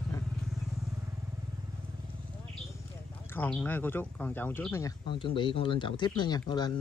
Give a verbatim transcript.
Còn đây cô chú, còn chậu trước nữa nha, con chuẩn bị con lên chậu tiếp nữa nha, con lên